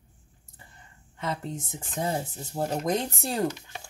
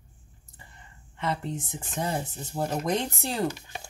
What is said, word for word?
Happy success is what awaits you.